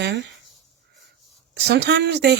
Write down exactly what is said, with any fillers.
Sometimes they